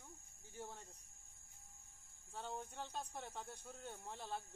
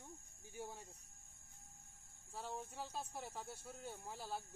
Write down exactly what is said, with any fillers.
Video বানাইতেছি। যারা original কাজ করে তাদের শরীরে ময়লা লাগবে।